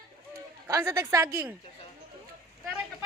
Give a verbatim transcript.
Kaon sa tagsaging?